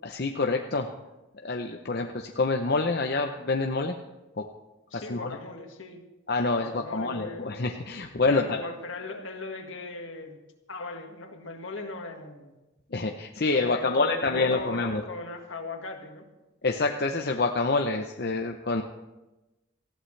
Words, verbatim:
Así, correcto. Al- por ejemplo, si comes mole, allá venden mole o Sí, hacen mole. guacamole, sí. Ah, no, es Guacamole guacamole. también. Bueno, ta- Guac pero es lo es lo de que ah, vale, no, el mole no es sí, el es guacamole con también lo con comemos. con a aguacate, ¿no? Exacto, ese es el guacamole, es, eh, con